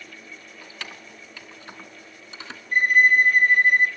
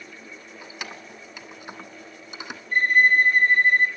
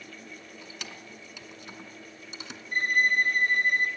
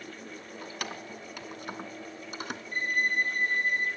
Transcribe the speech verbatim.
(no speech)